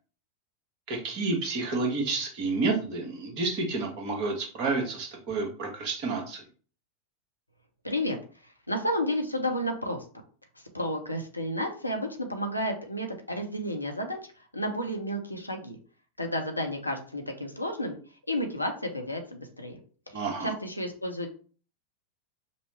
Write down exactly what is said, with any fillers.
Какие психологические методы м, действительно помогают справиться с такой прокрастинацией? Привет! На самом деле все довольно просто. С прокрастинацией обычно помогает метод разделения задач на более мелкие шаги. Тогда задание кажется не таким сложным, и мотивация появляется быстрее. Ага, Часто еще используют